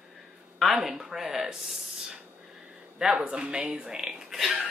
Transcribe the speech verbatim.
I'm impressed. That was amazing.